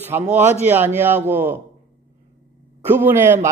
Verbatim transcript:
사모하지 아니하고 그분의